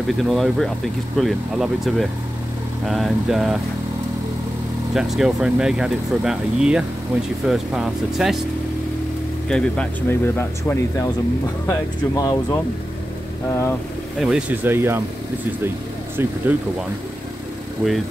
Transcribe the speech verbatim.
everything all over it. I think it's brilliant. I love it to bits. And uh, Jack's girlfriend Meg had it for about a year when she first passed the test. Gave it back to me with about twenty thousand extra miles on. Uh, anyway, this is the um, this is the Super Duper one with